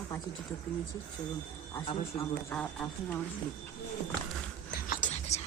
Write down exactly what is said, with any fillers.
পাঁচের টিকিট কিনেছি, চলুন আসুন আমরা আসুন আমরা শুনি।